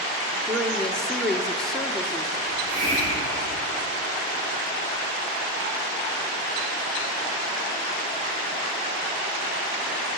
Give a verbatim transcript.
During this series of services,